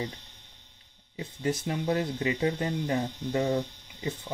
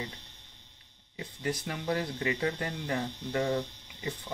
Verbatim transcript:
If this number is greater than the, the if